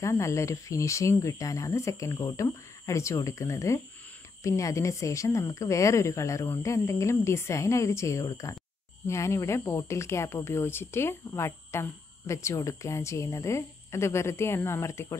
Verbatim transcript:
കൊടുക്കുക. നല്ലൊരു ഫിനിഷിങ് കിട്ടാനാണ് സെക്കൻഡ് കോട്ടും അടിച്ചു കൊടുക്കുന്നത്. പിന്നെ അതിന് ശേഷം നമുക്ക് വേറൊരു കളർ കൊണ്ട് എന്തെങ്കിലും ഡിസൈൻ അതിൽ ചെയ്ത് കൊടുക്കാം. ഞാനിവിടെ ബോട്ടിൽ ക്യാപ്പ് ഉപയോഗിച്ചിട്ട് വട്ടം വെച്ച് കൊടുക്കുകയാണ് ചെയ്യുന്നത്. അത് വെറുതെ ഒന്ന് അമർത്തി കൊടുത്ത്